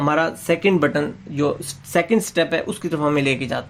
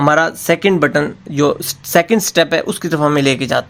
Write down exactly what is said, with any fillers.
हमारा second button जो second step है उसकी तरफ हमें लेके जाता है।